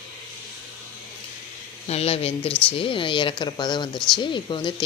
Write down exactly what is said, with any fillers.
நல்லா வெந்துருச்சு, இறக்குற பதம் வந்துருச்சு. இப்போ வந்து